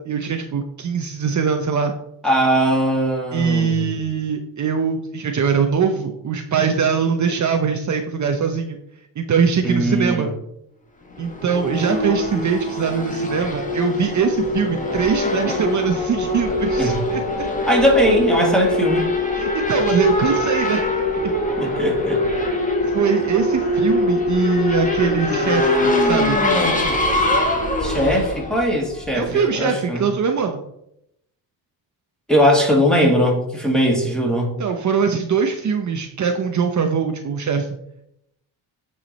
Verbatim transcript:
eu tinha, tipo, quinze, dezesseis anos, sei lá. Ah. E eu, eu era novo, os pais dela não deixavam a gente sair pros lugares sozinho. Então a gente tinha que ir no hum. cinema. Então, já fez esse vídeo que precisava ir no cinema, eu vi esse filme três finais de semana seguidos. Ainda bem, é um excelente filme. Então, mas eu cansei, né? Foi esse filme e aquele chefe, sabe? Chefe? Qual é esse chefe? É o filme Chefe, que lançou o mesmo ano. Eu acho que eu não lembro. Que filme é esse, juro? Então, foram esses dois filmes, que é com o Jon Favreau, tipo, o chefe.